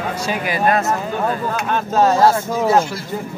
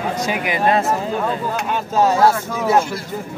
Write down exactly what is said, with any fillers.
شكل ناس